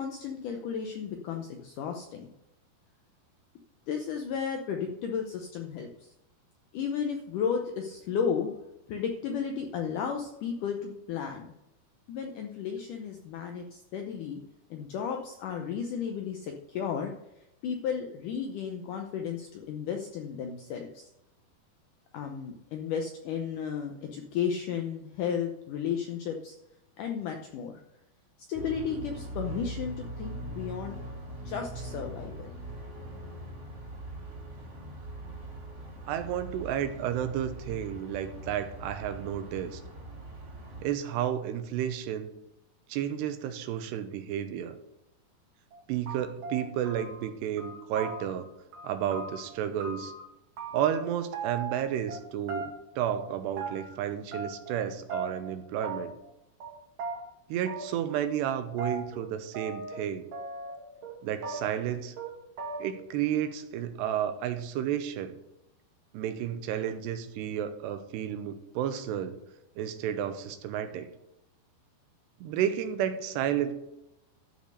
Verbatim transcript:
constant calculation becomes exhausting. This is where predictable system helps. Even if growth is slow, predictability allows people to plan. When inflation is managed steadily and jobs are reasonably secure, people regain confidence to invest in themselves, um, invest in uh, education, health, relationships, and much more. Stability gives permission to think beyond just survival. I want to add another thing like that I have noticed is how inflation changes the social behavior. People, people like became quieter about the struggles, almost embarrassed to talk about like financial stress or unemployment. Yet so many are going through the same thing. That silence it creates in- uh, isolation, making challenges feel uh, feel more personal instead of systematic. Breaking that silence